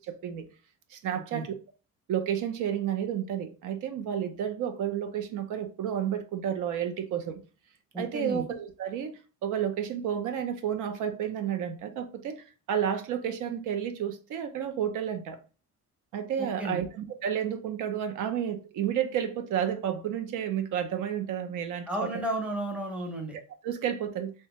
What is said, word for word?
చెప్పింది. హ్మ్. స్నాప్‌చాట్‌లో location sharing అనేది ఉంటది. అయితే వాళ్ళిద్దరివి ఒకరి లొకేషన్ ఒకరు ఎప్పుడూ ఆన్ పెట్టుకుంటారు లాయల్టీ కోసం. అయితే ఏదో అంతేలే. ఒకసారి ఒక లొకేషన్ పోంగానే ఆయన ఫోన్ ఆఫ్ అయిపోయిందన్నాడంట. కాకపోతే ఆ లాస్ట్ లొకేషన్‌కెళ్ళి చూస్తే అక్కడ హోటల్ అంట. అయితే ఓకే అండి. ఆయన హోటల్ ఎందుకుంటాడు అని ఆమె ఇమ్మీడియేట్‌గా ఎళ్ళిపోతది. అదే పబ్ నుంచే మీకు అర్థమై ఉంటది ఆమె ఎలాంటి అవునండి. స్వభావం. అవునవునవునవునవునండి. దూసుకెళ్ళిపోతది.